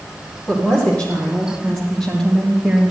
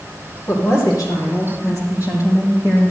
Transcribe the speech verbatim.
What was it, child? asked the gentleman, peering